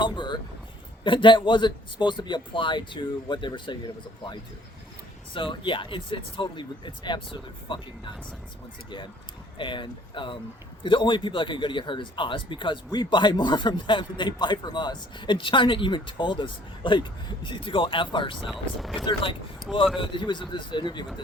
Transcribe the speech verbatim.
number that wasn't supposed to be applied to what they were saying it was applied to. So yeah, it's it's totally it's absolute fucking nonsense once again, and um, the only people that are going to get hurt is us because we buy more from them than they buy from us. And China even told us like to go F ourselves. But they're like, well, uh, he was in this interview with